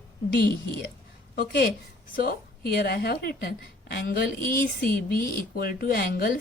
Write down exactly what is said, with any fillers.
D here. Okay, so here I have written angle E C B equal to angle